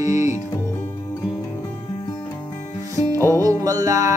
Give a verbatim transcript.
All my life